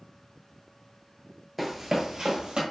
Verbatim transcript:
(no speech)